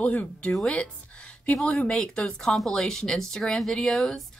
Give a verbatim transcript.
who do it, people who make those compilation Instagram videos,